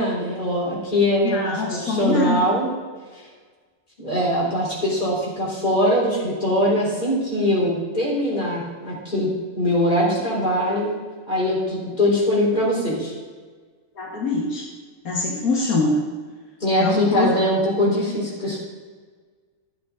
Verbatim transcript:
Ó, aqui é profissional, é, a parte pessoal fica fora do escritório. Assim que eu terminar aqui o meu horário de trabalho, aí eu estou disponível para vocês. Exatamente. É assim que funciona. É, aqui em casa é um pouco difícil,